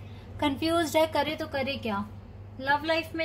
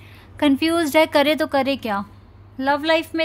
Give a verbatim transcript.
Confused है, करे तो करे क्या। लव लाइफ में